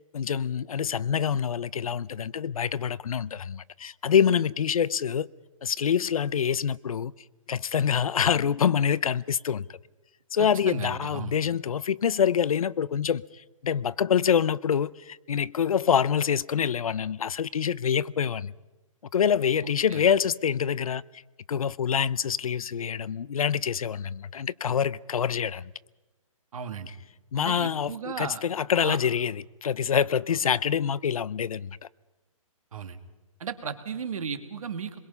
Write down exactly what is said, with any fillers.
కొంచెం అంటే సన్నగా ఉన్న వాళ్ళకి ఎలా ఉంటదంటే అది బయట పడకుండా ఉంటదనమాట. అదే మనం ఈ టీ షర్ట్స్ స్లీవ్స్ లాంటివి ఏసినప్పుడు ఖచ్చితంగా ఆ రూపం అనేది కనిపిస్తూ ఉంటది. సో, అది ఖచ్చితంగా దా అండి. అవును. ఉద్దేశంతో ఫిట్‌నెస్ సరిగ్గా లేనప్పుడు కొంచెం అంటే బక్కపల్చగా ఉన్నప్పుడు నేను ఎక్కువగా ఫార్మల్స్ ఏసుకొని ఎళ్ళేవాడినండి. అసలు టీ షర్ట్ వేయకపోయేవాడిని. ఒకవేళ వేయ టీ షర్ట్ ఓకే. వేయాల్సొస్తే ఇంటి దగ్గర ఎక్కువగా ఫుల్ హ్యాండ్స్ స్లీవ్స్ వేయడము ఇలాంటివి చేసేవాడిననమాట. అంటే కవర్ కవర్ జేయడానికి. అవునండి. మా అయితే ఆఫ్ ఎక్కువగా ఖచ్చితంగా అక్కడ అలా ఆహ్, జరిగేది. ప్రతిసారి ప్రతి ఓకే. సాటర్‌డే మాకు ఇలా ఉండేదనమాట. అవునండి. అంటే ప్రతీదీ మీరు ఎక్కువగా మీకు